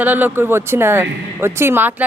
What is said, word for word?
వచ్చిన వచ్చి మాట్లాడి